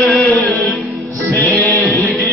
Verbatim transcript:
sevgi